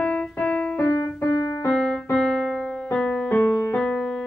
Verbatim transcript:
(no speech)